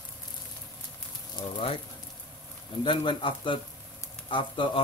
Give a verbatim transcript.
All right, and then when after after